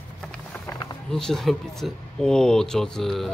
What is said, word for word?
明显这边比这哦，九子。